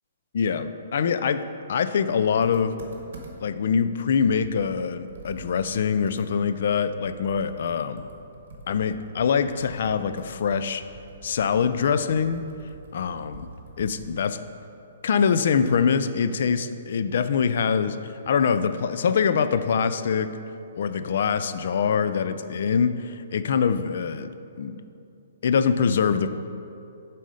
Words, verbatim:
Yeah. I mean, I I think a lot of like, when you pre-make a a dressing or something like that, like my, um I make I like to have, like, a fresh salad dressing. Um, it's that's kinda the same premise. It tastes it definitely has I don't know, the pla something about the plastic or the glass jar that it's in, it kind of, uh it doesn't preserve the